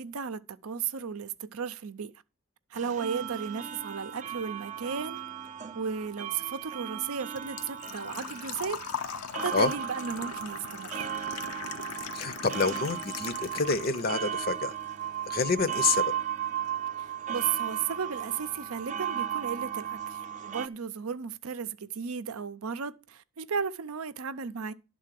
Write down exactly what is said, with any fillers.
ده على التكاثر والاستقرار في البيئة. هل هو يقدر ينافس على الأكل والمكان؟ ولو صفاته الوراثية فضلت ثابتة وعدده زاد، ده آه. دليل بقى إنه ممكن يستمر. طب لو نوع جديد ابتدى يقل عدده فجأة، غالبا إيه السبب؟ بص، هو السبب الأساسي غالبا بيكون قلة الأكل، وبرضه ظهور مفترس جديد أو مرض مش بيعرف إن هو يتعامل معاه.